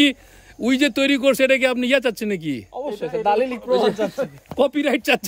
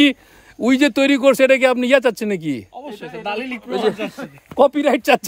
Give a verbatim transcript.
ওই যে তৈরি করছে এটা কি আপনি ইয়া চাচ্ছেন নাকি? অবশ্যই দালিলিক প্রমাণ চাচ্ছি, কপিরাইট চাচ্ছেন।